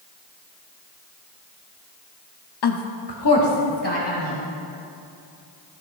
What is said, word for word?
Of course it's got Ellen.